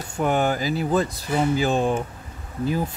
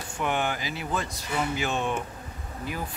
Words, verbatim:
Uh, any words from your new